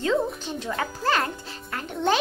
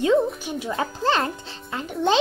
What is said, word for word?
You can draw a plant and lay